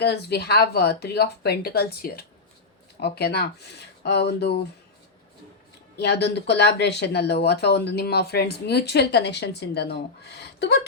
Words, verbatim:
Because we have three of pentacles here. ಓಕೆನಾ, ಒಂದು ಯಾವುದೊಂದು ಕೊಲಾಬ್ರೇಷನಲ್ಲೋ ಅಥವಾ ಒಂದು ನಿಮ್ಮ ಫ್ರೆಂಡ್ಸ್ ಮ್ಯೂಚುವಲ್ ಕನೆಕ್ಷನ್ಸಿಂದನೋ ತುಂಬ